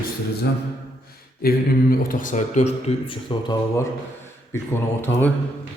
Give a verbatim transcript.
göstereceğim. Evin ümumi otaq sayı dörddür, üç yataq otağı var, bir qonaq otağı.